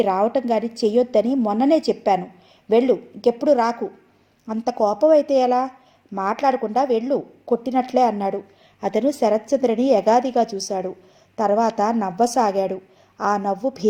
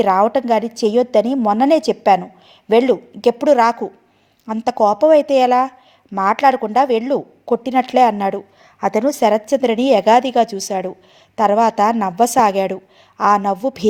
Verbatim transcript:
రావటం కానీ చెయ్యొద్దని మొన్ననే చెప్పాను. వెళ్ళు, ఇంకెప్పుడు రాకు. అంత కోపం అయితే ఎలా? మాట్లాడకుండా వెళ్ళు, కొట్టినట్లే అన్నాడు. అతను శరత్చంద్రని ఎగాదిగా చూశాడు. తర్వాత నవ్వసాగాడు. ఆ నవ్వు